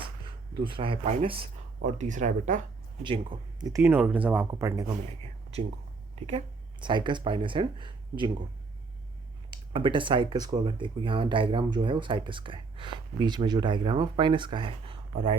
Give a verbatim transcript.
दूसरा है पाइनस और तीसरा है बेटा जिंको। ये तीन ऑर्गेनिज्म आपको पढ़ने को मिलेंगे जिंको, ठीक है, साइकस, पाइनस एंड जिंको। अब बेटा साइकस को अगर देखो, यहाँ डायग्राम जो है वो साइकस का है, बीच में जो डायग्राम है वो पाइनस का है और राइट